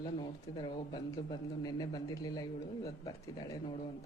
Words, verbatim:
ಎಲ್ಲ ನೋಡ್ತಿದ್ದಾರೆ. ಓ ಬಂದ್ಲು ಬಂದ್ಲು ನೆನ್ನೆ ಬಂದಿರ್ಲಿಲ್ಲ ಇವಳು, ಇವತ್ತು ಬರ್ತಿದ್ದಾಳೆ ನೋಡು ಅಂತ.